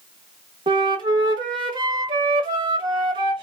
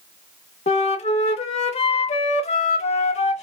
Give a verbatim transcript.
(no speech)